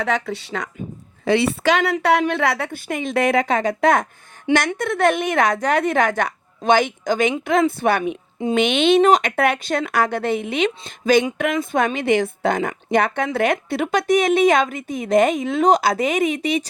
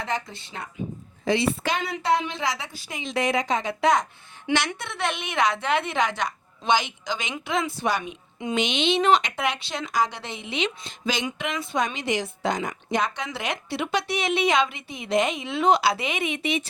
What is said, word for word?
Radhakrishna. ISKCON ಅಂತ ಅಂದಮೇಲೆ ರಾಧಾಕೃಷ್ಣ ಇಲ್ಲದೆ ಇರೋಕ್ಕಾಗತ್ತಾ? ನಂತರದಲ್ಲಿ ರಾಜಾದಿರಾಜ ವೈ ವೆಂಕಟರಮಣ ಸ್ವಾಮಿ. ಮೇಯ್ನು ಅಟ್ರ್ಯಾಕ್ಷನ್ ಆಗದೆ ಇಲ್ಲಿ ವೆಂಕಟರಮಣ ಸ್ವಾಮಿ ದೇವಸ್ಥಾನ. ಯಾಕಂದರೆ ತಿರುಪತಿಯಲ್ಲಿ ಯಾವ ರೀತಿ ಇದೆ ಇಲ್ಲೂ ಅದೇ ರೀತಿ